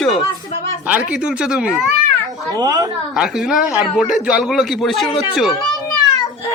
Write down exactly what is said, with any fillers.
আর কি তুলছো তুমি? আর কিছু না? আর বোটের জলগুলো কি পরিষ্কার করছো?